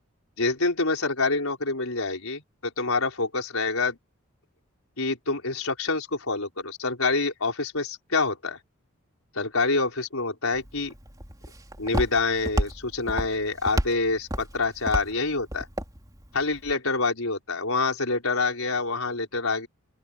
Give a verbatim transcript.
जिस दिन तुम्हें सरकारी नौकरी मिल जाएगी तो तुम्हारा फोकस रहेगा कि तुम इंस्ट्रक्शंस को फॉलो करो। सरकारी ऑफिस में क्या होता है? सरकारी ऑफिस में होता है कि निविदाएं, सूचनाएं, आदेश, पत्राचार, यही होता है। खाली लेटरबाजी होता है, वहां से लेटर आ गया, वहां लेटर आ गया।